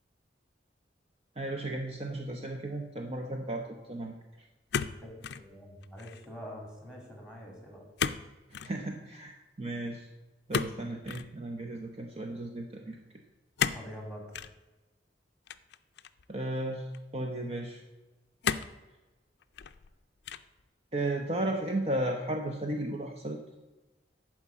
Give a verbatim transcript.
أيوة يا باشا، جهز استنى شوية أسئلة كده، أنت المرة اللي فاتت عطلت أنا على فكرة. طيب معلش بقى، بس ماشي انا معايا اسئله. ماشي. طب استنى إيه، أنا مجهز لك كام سؤال لذيذ نبدأ بيهم كده. طب يلا ابدا. آه خد يا باشا. آه تعرف إمتى حرب الخليج الأولى حصلت؟